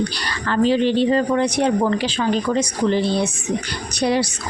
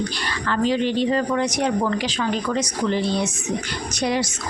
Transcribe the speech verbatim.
আমিও রেডি হয়ে পড়েছি আর বোনকে সঙ্গে করে স্কুলে নিয়ে এসেছি। ছেলের